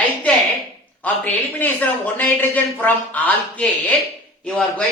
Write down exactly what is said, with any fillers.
Like that, after elimination of one nitrogen from alkane, you are going